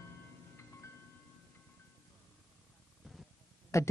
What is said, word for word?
A